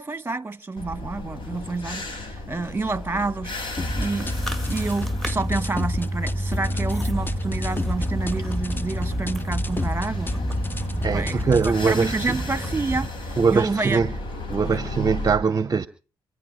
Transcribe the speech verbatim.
garrafões de água, as pessoas levavam água, garrafões de água uh, enlatados, e, e eu só pensava assim, será que é a última oportunidade que vamos ter na vida de, de ir ao supermercado comprar água? É, porque para, para muita gente parecia. O abastecimento, o abastecimento de água muitas